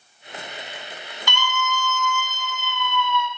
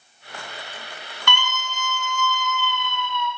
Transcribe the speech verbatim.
(no speech)